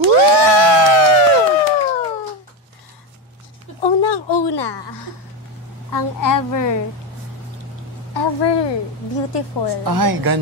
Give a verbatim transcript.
Unang-una, ang ever, ever beautiful. Ay, ganun.